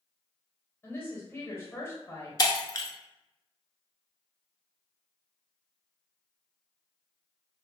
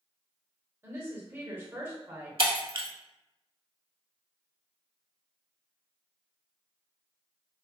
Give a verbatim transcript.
And this is Peter's first fight.